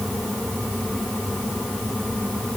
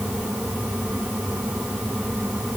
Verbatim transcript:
(no speech)